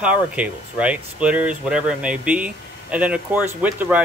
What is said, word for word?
power cables, right? Splitters, whatever it may be. And then, of course, with the rider